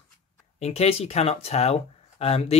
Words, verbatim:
In case you cannot tell, um, these